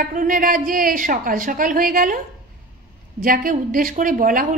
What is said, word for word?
ব্যাকরণের রাজ্যে সকাল সকাল হয়ে গেল। যাকে উদ্দেশ্য করে বলা হলো